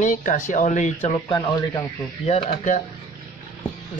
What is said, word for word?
Ini kasih oli, celupkan oli Kang Bro biar agak